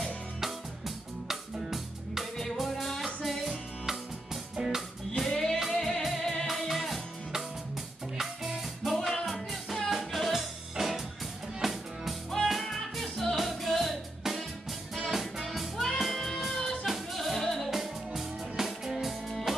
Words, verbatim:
Baby, what I say? Yeah, yeah. Oh, well, I feel so good. Well, I feel so good. Well, so good.